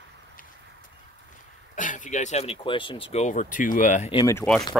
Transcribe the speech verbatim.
If you guys have any questions, go over to uh, Image Wash Products.